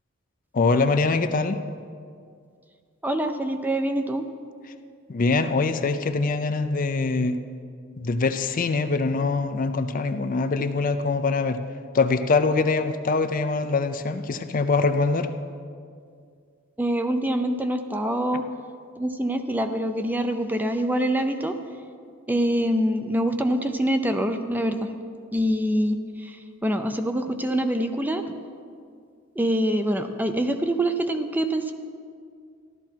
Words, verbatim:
Hola Mariana, ¿qué tal? Hola Felipe, ¿bien y tú? Bien, oye, ¿sabéis que tenía ganas de, de ver cine, pero no, no he encontrado ninguna película como para ver? ¿Tú has visto algo que te haya gustado, que te haya llamado la atención? Quizás que me puedas recomendar. Eh, últimamente no he estado tan cinéfila, pero quería recuperar igual el hábito. Eh, me gusta mucho el cine de terror, la verdad. Y bueno, hace poco escuché de una película. Eh, bueno, hay, hay dos películas que tengo que pensar.